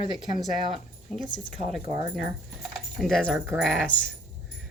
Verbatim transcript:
that comes out. I guess it's called a gardener, and does our grass.